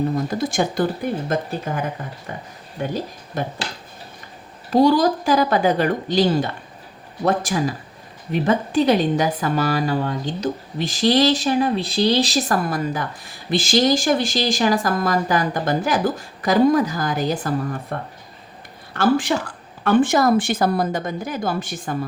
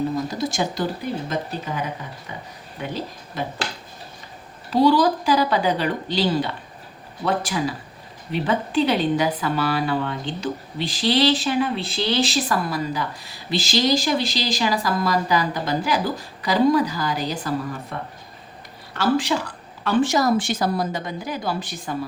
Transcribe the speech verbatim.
ಅನ್ನುವಂಥದ್ದು ಚತುರ್ಥಿ ವಿಭಕ್ತಿಕಾರಕ ಅರ್ಥದಲ್ಲಿ ಬರ್ತದೆ. ಪೂರ್ವೋತ್ತರ ಪದಗಳು ಲಿಂಗ, ವಚನ, ವಿಭಕ್ತಿಗಳಿಂದ ಸಮಾನವಾಗಿದ್ದು ವಿಶೇಷಣ ವಿಶೇಷ ಸಂಬಂಧ, ವಿಶೇಷ ವಿಶೇಷಣ ಸಂಬಂಧ ಅಂತ ಬಂದರೆ ಅದು ಕರ್ಮಧಾರೆಯ ಸಮಾಸ. ಅಂಶ ಅಂಶ ಅಂಶಿ ಸಂಬಂಧ ಬಂದರೆ ಅದು ಅಂಶಿ ಸಮಾಸ.